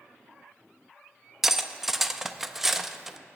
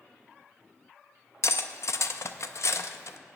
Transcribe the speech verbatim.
(no speech)